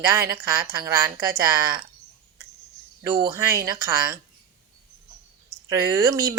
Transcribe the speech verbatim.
ได้นะคะทางร้านก็จะดูให้นะคะหรือมี